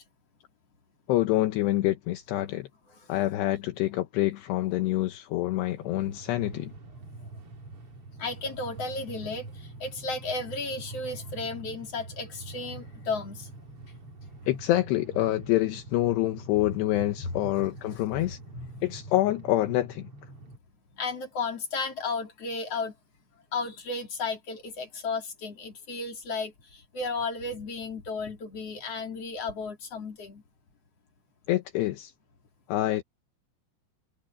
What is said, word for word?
Oh, don't even get me started. I have had to take a break from the news for my own sanity. I can totally relate. It's like every issue is framed in such extreme terms. Exactly, uh, there is no room for nuance or compromise. It's all or nothing. And the constant outgra- out- outrage cycle is exhausting. It feels like we are always being told to be angry about something. It is. I